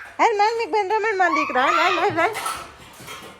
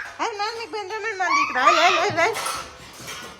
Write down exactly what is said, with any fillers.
હાલ માલિક બેન રમણમાં દીકરા હાલ હાલ હાલ હાલ